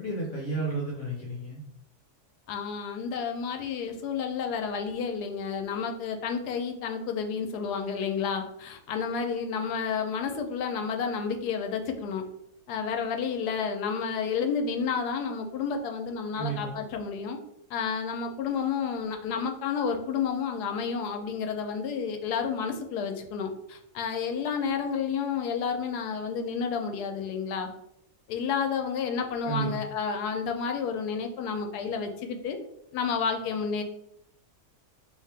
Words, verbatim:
எப்படி இத கையாளுறதுன்னு நினைக்கிறீங்க? ஆ அந்த மாரி சூழல்ல வேற வழியே இல்லைங்க. நமக்கு "தன் கை தனக்குதவின்னு" சொல்லுவாங்க இல்லைங்களா? அந்த மாரி நம்ம மனசுக்குள்ள நம்ம தான் நம்பிக்கைய விதைச்சுக்கணும். அ வேற வழி இல்ல. நம்ம எழுந்து நின்னா தான் நம்ம குடும்பத்த வந்து நம்மனால கண்டிப்பா. காப்பாற்ற முடியும். அ நம்ம குடும்பமும் ந நமக்கான ஒரு குடும்பமும் அங்க அமையும் அப்படிங்கிறத வந்து எல்லாரும் மனசுக்குள்ள வச்சுக்கணும். அ எல்லா நேரங்கள்லயும் எல்லாருமே நான் வந்து நின்னுட முடியாது இல்லைங்களா? இல்லாதவங்க என்ன பண்ணுவாங்க? கண்டிப்பா. அ அந்த மாரி ஒரு நினைப்பு நம்ம கையில வச்சுக்கிட்டு, நம்ம வாழ்க்கைய முன்னே